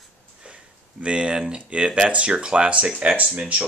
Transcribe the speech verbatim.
then it, that's your classic exponential